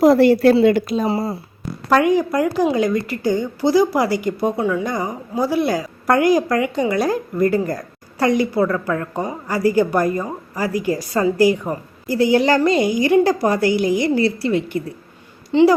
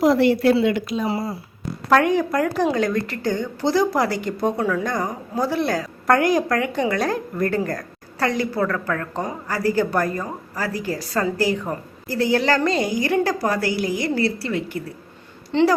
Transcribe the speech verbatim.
பாதையை தேர்ந்தெடுக்கலாமா? பழைய பழக்கங்களை விட்டுட்டு புது பாதைக்கு போகணும்னா முதல்ல பழைய பழக்கங்களை விடுங்க. தள்ளி போடுற பழக்கம், அதிக பயம், அதிக சந்தேகம், இதை எல்லாமே இருண்ட பாதையிலேயே நிறுத்தி வைக்குது. இந்த